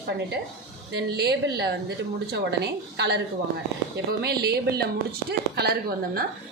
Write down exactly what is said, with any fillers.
பண்ணிவிட்டு தென் லேபிளில் வந்துட்டு முடித்த உடனே கலருக்கு வாங்க. எப்போவுமே லேபிளில் முடிச்சுட்டு கலருக்கு வந்தோம்னா